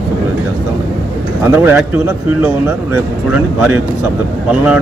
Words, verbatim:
చేస్తాం. అందరూ కూడా యాక్టివ్గా ఉన్నారు, ఫీల్డ్లో ఉన్నారు. రేపు చూడండి భారీ ఎత్తున పల్నాడు